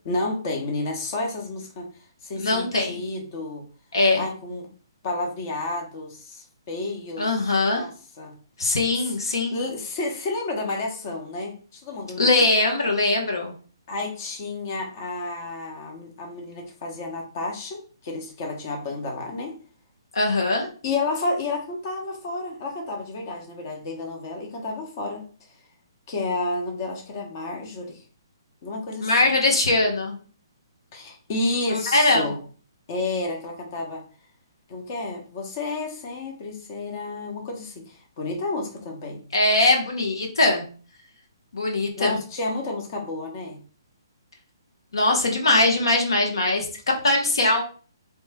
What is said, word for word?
Não tem, menina, é só essas músicas sem Não tem. sentido, ai, É. com palavreados feios. Aham. Nossa. Sim, sim. Você lembra da Malhação, né? Todo mundo lembra. Lembro, lembro. Aí tinha a, a menina que fazia a Natasha, que, eles, que ela tinha a banda lá, né? Aham. E ela, fa- e ela cantava fora. Ela cantava de verdade, na verdade, dentro da novela, e cantava fora. Que é a, o nome dela, acho que era Marjorie. Alguma coisa assim. Marta deste ano. Não era? Isso. Era que ela cantava. Como que é? Você sempre será. Uma coisa assim. Bonita a música também. É, bonita. Bonita. Nossa, tinha muita música boa, né? Nossa, demais, demais, demais, demais. Capital Inicial.